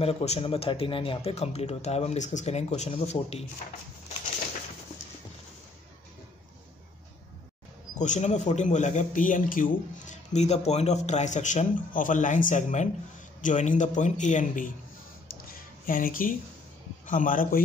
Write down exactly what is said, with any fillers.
मेरा question number thirty nine यहाँ पे कंप्लीट होता है। अब हम डिस्कस करेंगे question number forty. Question number fourteen बोला गया P and Q be the point of trisection of a line segment joining the point A and B. यानी कि हमारा कोई